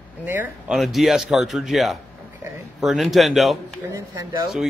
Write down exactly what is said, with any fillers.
In there? On a D S cartridge, yeah. Okay. For a Nintendo. For Nintendo. So we